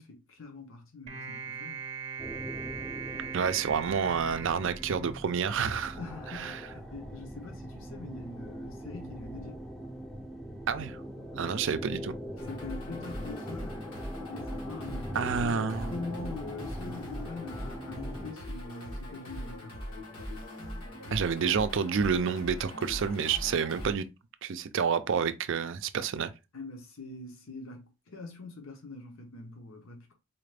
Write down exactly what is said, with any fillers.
fait clairement partie de mes morceaux préférés. Ouais, c'est vraiment un arnaqueur de première. Et je sais pas si tu sais, mais il y a une série qui lui est dédiée. Ah ouais? Ah non, je savais pas du tout. Ça s'appelle Ah. Ah, j'avais déjà entendu le nom Better Call Saul, mais je savais même pas du tout que c'était en rapport avec euh, ce personnage. Ah bah c'est c'est la création de ce personnage en fait, même pour euh, Brett.